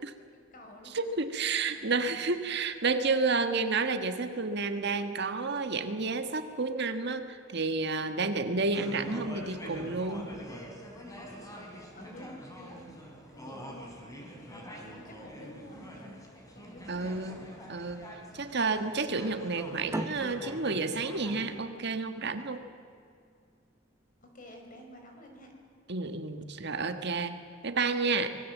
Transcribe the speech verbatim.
Nói nói chứ, ơ, nghe nói là nhà sách Phương Nam đang có giảm giá sách cuối năm á, thì, ờ, đang định đi, ăn rảnh hông thì đi cùng luôn. Ừ, ừ, chắc, ơ, chắc Chủ nhật này khoảng, ơ, chín mười giờ sáng gì ha, ok hông, rảnh hông? Ừm, ừm, rồi ok, bye bye nha.